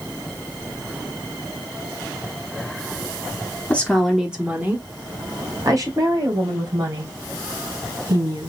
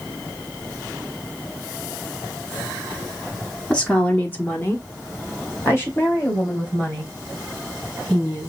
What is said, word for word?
A scholar needs money. I should marry a woman with money, he mused.